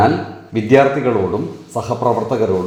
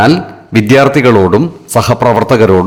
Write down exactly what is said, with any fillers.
വിദ്യാർത്ഥികളോടും സഹപ്രവർത്തകരോടും